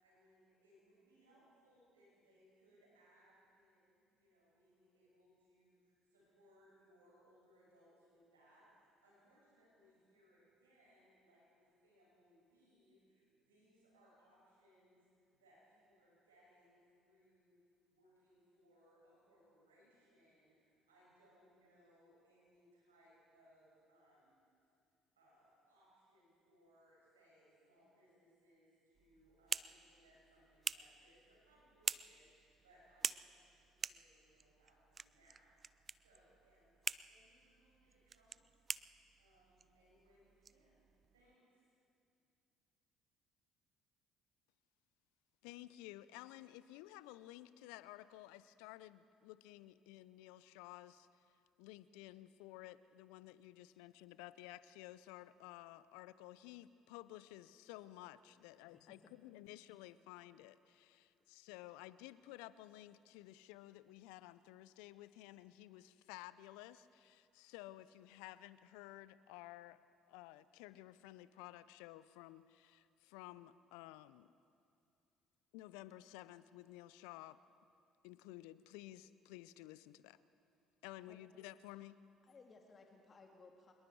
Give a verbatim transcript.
And it would be helpful if they could have, in, you know, being able to support your older adults with that. Unfortunately, here again, like with family leave, these are options that people are getting through working for a corporation. I don't know any type of um, uh, option for, say, small businesses to um, implement something like this. There probably is, but I don't really know about it now. So, um, any group that helps, um, any way we can. Thanks. Thank you. Ellen, if you have a link to that article, I started looking in Neil Shaw's LinkedIn for it, the one that you just mentioned about the Axios art, uh, article. He publishes so much that I, I couldn't initially find it. So I did put up a link to the show that we had on Thursday with him, and he was fabulous. So if you haven't heard our uh, caregiver-friendly product show from, from um, November seventh with Neil Shaw included, please, please do listen to that. Ellen, will you do that for me? Uh, yes, and I can. I will pop